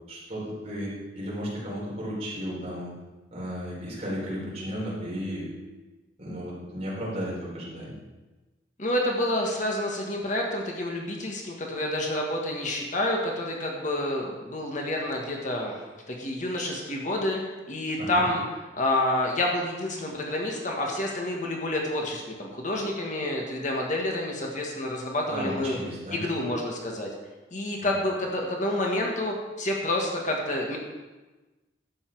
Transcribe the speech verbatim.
Вот что-то ты или, может, ты кому-то поручил там, э, из коллег или подчиненных, и, ну вот, не оправдали твоих ожиданий? Ну, это было связано с одним проектом, таким любительским, который я даже работой не считаю, который как бы был, наверно, где-то в такие юношеские годы. И Ага. там, а, я был единственным программистом, а все остальные были более творческими, там, художниками, три дэ-моделерами. Соответственно, А, разрабатывали мы научились, да? игру, можно сказать. И как бы к од к одному моменту все просто как-то ме